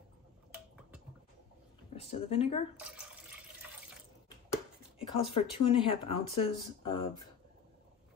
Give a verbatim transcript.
Rest of the vinegar. It calls for two and a half ounces of